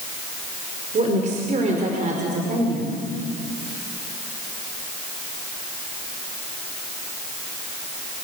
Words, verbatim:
What an experience I've had since I've been here.